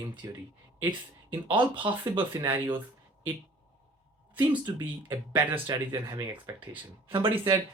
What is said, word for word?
game theory. It's in all possible scenarios, it seems to be a better strategy than having expectation. Somebody said,